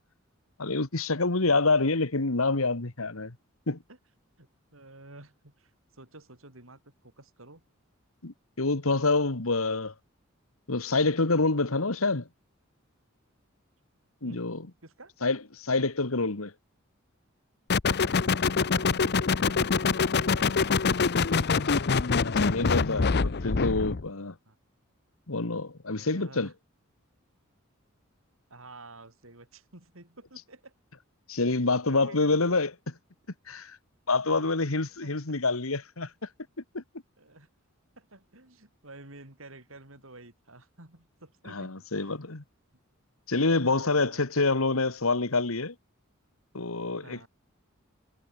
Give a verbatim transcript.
अरे उसकी शक्ल मुझे याद आ रही है लेकिन नाम याद नहीं आ रहा है। अ, सोचो सोचो, दिमाग पे फोकस करो। कि वो थोड़ा सा वो साइड एक्टर का रोल में था ना वो शायद, जो किसका? साइड साइड एक्टर के रोल में। अच्छा मेन रोल था, फिर तो अ, बोलो अभिषेक बच्चन। हाँ हाँ, उससे बच्चन सही बोले। चलिए बातों बात में मैंने ना, बातों बात में मैंने हिंट्स हिंट्स निकाल लिया। भाई मेन कैरेक्टर में तो वही था सबसे हाँ मेन। सही बात है। चलिए बहुत सारे अच्छे अच्छे हम लोगों ने सवाल निकाल लिए, तो एक हाँ